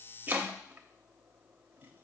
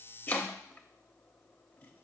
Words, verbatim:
(no speech)